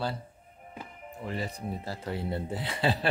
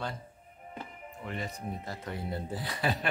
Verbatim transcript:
올렸습니다. 더 있는데